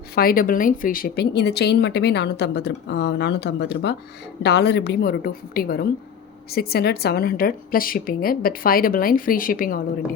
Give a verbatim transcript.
Five double nine free shipping. இந்த chain மட்டுமே நானூற்றம்பது ரூபா நானூற்றம்பது ரூபா. டாலர் எப்படியும் ஒரு டூ ஃபிஃப்டி வரும். Six hundred seven hundred plus shipping. But five double nine free shipping all over India.